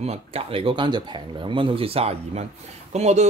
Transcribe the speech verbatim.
咁啊隔離嗰間就平兩蚊，好似三十二蚊。咁我都